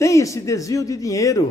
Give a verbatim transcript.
tem esse desvio de dinheiro.